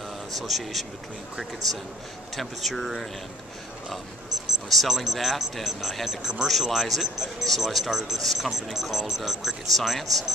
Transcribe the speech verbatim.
uh, association between crickets and temperature, and um, I was selling that, and I had to commercialize it, so I started this company called uh, Cricket Science.